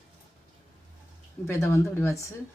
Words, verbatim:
இப்போ இதை வந்து இப்படி வச்சு